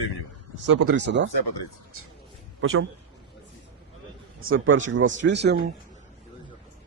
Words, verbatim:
Все по тридцять, да? Все по тридцять. Почем? Це перчик двадцять вісім.